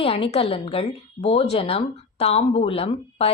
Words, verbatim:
அணிகலன்கள், போஜனம், தாம்பூலம்,